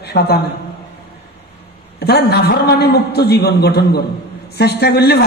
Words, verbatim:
শয়তানে এটা নাফরমানি মুক্ত জীবন গঠন করো চেষ্টা করলে